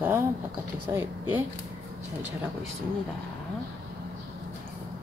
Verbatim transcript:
바깥에서 예쁘게 잘 자라고 있습니다.